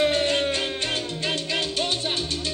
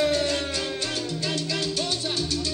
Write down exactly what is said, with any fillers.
(no speech)